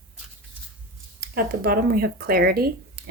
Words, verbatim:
At the bottom we have clarity